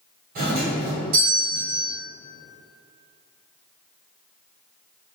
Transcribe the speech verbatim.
(no speech)